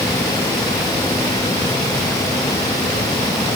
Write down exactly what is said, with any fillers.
(no speech)